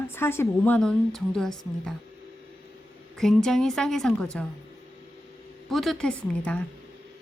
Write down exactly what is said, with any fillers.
사십오만 원 정도였습니다. 굉장히 싸게 산 거죠. 뿌듯했습니다.